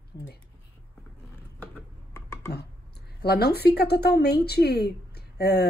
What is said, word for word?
Vamos ver. Ó. Ela não fica totalmente... Uh,